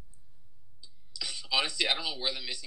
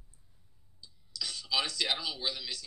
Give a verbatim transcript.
Honestly, I don't know where the missing